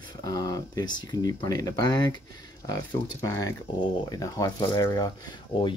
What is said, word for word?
Uh, this you can run it in a bag, uh, filter bag, or in a high flow area, or